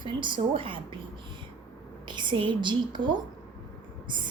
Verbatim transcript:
felt so happy. सेठ जी को